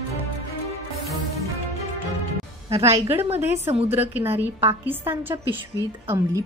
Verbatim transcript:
रायगडमध्ये समुद्रकिनारी पाकिस्तानच्या पिशवीत अंमली